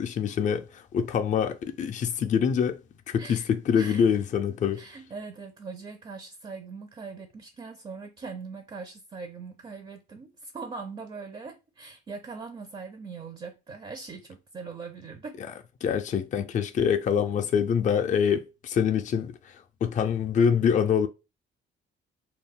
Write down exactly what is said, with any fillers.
işin içine utanma hissi girince kötü hissettirebiliyor insana tabii. Evet, evet, hocaya karşı saygımı kaybetmişken sonra kendime karşı saygımı kaybettim. Son anda böyle yakalanmasaydım iyi olacaktı. Her şey çok güzel olabilirdi. Ya gerçekten keşke yakalanmasaydın da e, senin için utandığın bir anı